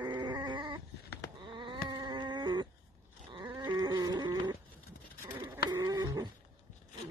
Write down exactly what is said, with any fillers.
(no speech)